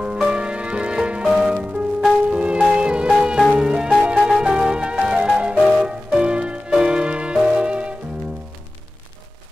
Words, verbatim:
(no speech)